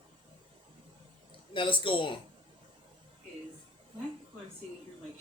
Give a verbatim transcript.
Now let's go on. Is that close in here like